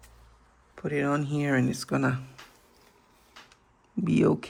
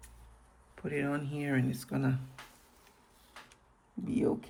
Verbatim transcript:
put it on here and it's gonna be okay.